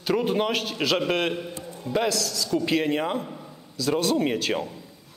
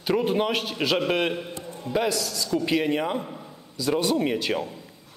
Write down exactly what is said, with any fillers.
Trudność, żeby bez skupienia zrozumieć ją.